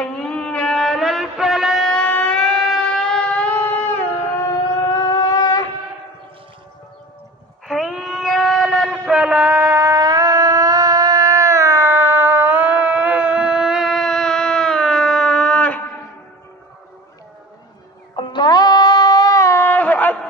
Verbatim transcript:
الله أكبر.